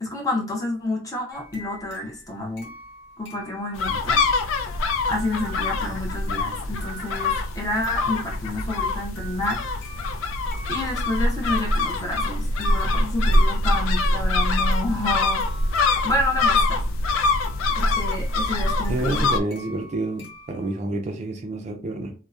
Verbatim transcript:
Es como cuando toses mucho y luego te duele el estómago con cualquier movimiento. Así me sentía por muchos días. Entonces era mi parte menos favorita de entrenar. Y después de eso yo diría que los brazos y la parte superior para mí todavía no... Bueno, no me gusta. Este, este es como... Es divertido, pero mi favorito sigue siendo hacer pierna.